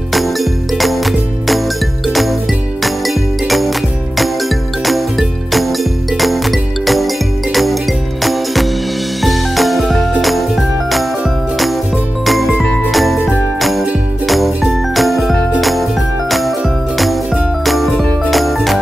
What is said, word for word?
(no speech)